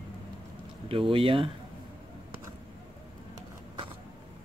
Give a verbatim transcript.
Lo voy a